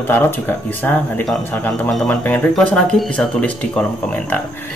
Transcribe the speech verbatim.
tarot juga bisa. Nanti kalau misalkan teman-teman pengen request lagi bisa tulis di kolom komentar.